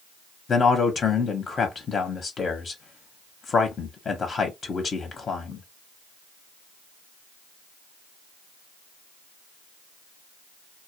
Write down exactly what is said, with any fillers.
Then Otto turned and crept down the stairs, frightened at the height to which he had climbed.